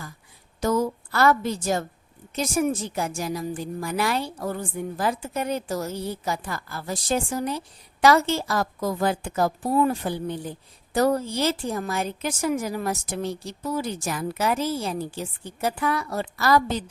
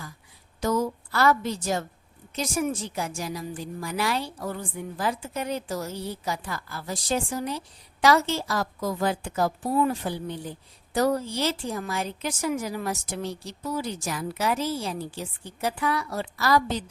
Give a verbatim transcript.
तो आप भी जब कृष्ण जी का जन्मदिन मनाएं और उस दिन व्रत करें तो ये कथा अवश्य सुने ताकि आपको व्रत का पूर्ण फल मिले। तो ये थी हमारी कृष्ण जन्माष्टमी की पूरी जानकारी यानी कि उसकी कथा, और आप भी